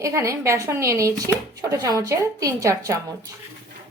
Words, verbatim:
এখানে বেসন নিয়ে নিয়েছি ছোট চামচের তিন চার চামচ।